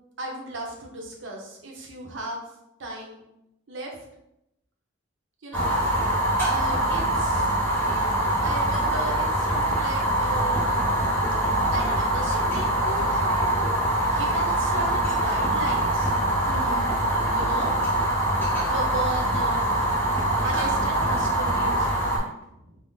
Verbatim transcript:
I would love to discuss if you have time left. You know, uh, it's I remember it's something like uh, I remember street food had given certain guidelines to, you know, govern uh, honest and trustworthy.